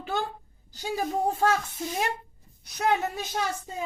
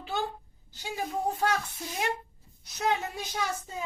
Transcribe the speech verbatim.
Şimdi bu ufak silim şöyle nişastaya